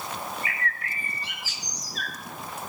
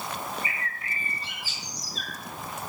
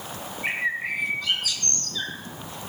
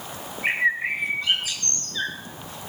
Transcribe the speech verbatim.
(no speech)